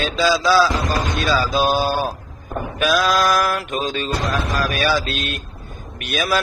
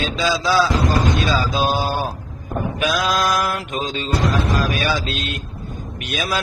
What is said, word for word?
Tata Amongirado Dan Todu Amabeadi Biaman